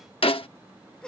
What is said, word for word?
(no speech)